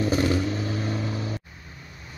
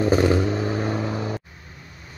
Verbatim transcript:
you